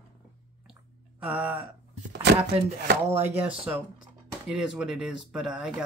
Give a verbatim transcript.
uh, happened at all, I guess. So it is what it is. But uh, I got